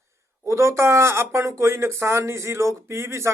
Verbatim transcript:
ਉਦੋਂ ਤਾਂ ਆਪਾਂ ਨੂੰ ਕੋਈ ਨੁਕਸਾਨ ਨਹੀਂ ਸੀ, ਲੋਕ ਪੀ ਵੀ ਸਕਦੇ